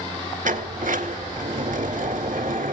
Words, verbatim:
(no speech)